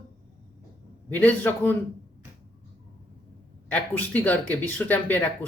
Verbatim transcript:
ভিনেস যখন এক কুস্তিগারকে, বিশ্ব চ্যাম্পিয়ন এক